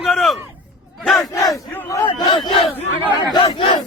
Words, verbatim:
గారు